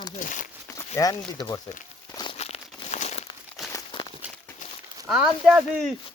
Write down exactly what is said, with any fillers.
এখন দিতে পড়ছে আনতে আসি